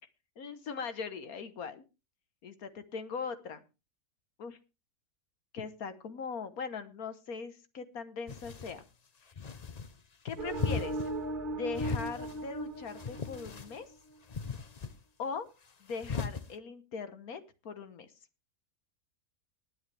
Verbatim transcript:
En su mayoría igual. Listo, te tengo otra. Uf, que está como, bueno, no sé es qué tan densa sea. ¿Qué prefieres? ¿Dejar de ducharte por un mes o dejar el internet por un mes?